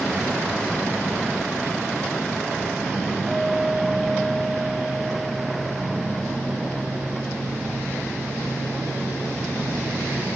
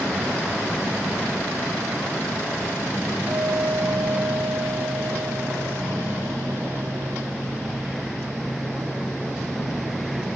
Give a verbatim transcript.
(no speech)